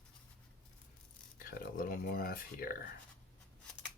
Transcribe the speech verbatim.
Cut a little more off here.